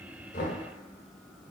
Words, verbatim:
(no speech)